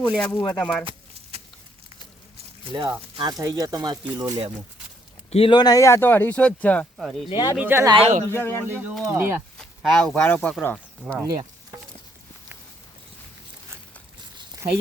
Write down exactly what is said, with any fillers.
લેબુ હે તમારે લ્યો આ થઈ ગયો તમાર કિલો લેબુ કિલો નહીં આ તો અઢીસો જ છે લે બીજા લાયો લે હા ઉભારો પકડો લે